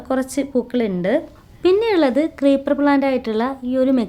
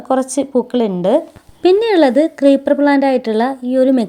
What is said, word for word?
കുറച്ച് പൂക്കളുണ്ട്. പിന്നെയുള്ളത് ക്രീപ്പർ പ്ലാന്റ് ആയിട്ടുള്ള ഈ ഒരു